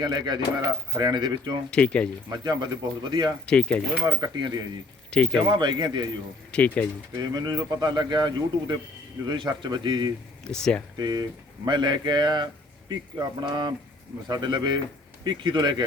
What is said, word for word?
ਲੈ ਕੇ ਜੀ ਮੇਰਾ ਹਰਿਆਣੇ ਦੇ ਵਿੱਚੋਂ। ਠੀਕ ਹੈ ਜੀ। ਮੱਝਾਂ ਬਦ ਬਹੁਤ ਵਧੀਆ। ਠੀਕ ਹੈ ਜੀ। ਉਹ ਮਾਰ ਕੱਟੀਆਂ ਦੀਆਂ ਜੀ। ਠੀਕ ਹੈ। ਜਮਾ ਬਹਿ ਗਈਆਂ ਤੇ ਜੀ ਉਹ। ਠੀਕ ਹੈ ਜੀ। ਤੇ ਮੈਨੂੰ ਜਦੋਂ ਪਤਾ ਲੱਗਿਆ YouTube ਤੇ ਜਦੋਂ ਸਰਚ ਵੱਜੀ ਜੀ। ਅੱਛਾ। ਤੇ ਮੈਂ ਲੈ ਕੇ ਆਇਆ ਆਪਣਾ ਸਾਡੇ ਲਵੇ ਭੀਖੀ ਤੋਂ ਲੈ ਕੇ